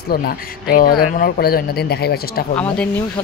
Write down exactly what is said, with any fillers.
না, তো ধর্মনগর কলেজ অন্যদিন দেখাইবার চেষ্টা করব। আমাদের নিউ